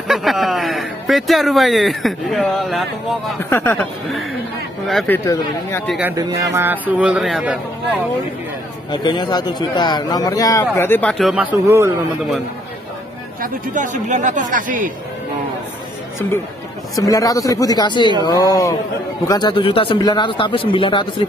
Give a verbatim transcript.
Beda rumahnya. Iya, lihat tuh kok. Enggak beda tuh. Ini adik kandungnya Mas Suhul ternyata. Harganya satu juta. Nomornya berarti pada Mas Suhul, teman-teman. Satu juta sembilan ratus kasih. Sembilan ratus ribu dikasih. Oh, bukan satu juta sembilan ratus tapi sembilan ratus ribu.